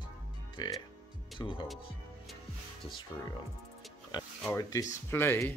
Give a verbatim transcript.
there, two holes to screw on. Our display